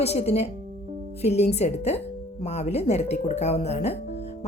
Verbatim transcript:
ആവശ്യത്തിന് ഫില്ലിങ്സ് എടുത്ത് മാവിൽ നിരത്തി കൊടുക്കാവുന്നതാണ്.